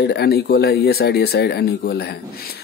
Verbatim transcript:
Unequal है, ये side ये साइड अनइक्वल है।